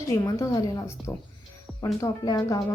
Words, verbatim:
श्रीमंत झालेला असतो, पण तो आपल्या गावा